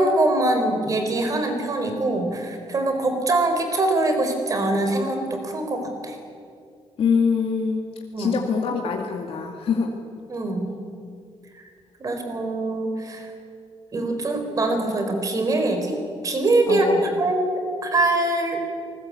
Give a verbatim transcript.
것만 얘기하는 편이고 별로 걱정 끼쳐드리고 싶지 않은 생각도 큰 것 같아. 음, 진짜 응. 공감이 많이 간다. 응. 그래서 요즘 나는 그래서 약간 비밀 얘기? 비밀이라고 할